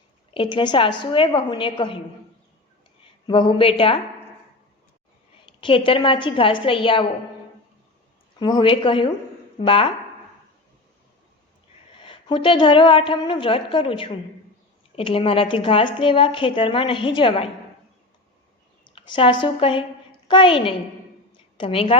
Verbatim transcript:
એટલે સાસુએ વહુને કહ્યું, વહુ બેટા, ખેતરમાંથી ઘાસ લઈ આવો. વહુએ કહ્યું, બા, હું તો ધરો આઠમનું વ્રત કરું છું, એટલે મારાથી ઘાસ લેવા ખેતરમાં નહીં જવાય. સાસુ કહે, કંઈ નહીં, તમે ઘાસ